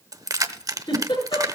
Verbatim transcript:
(no speech)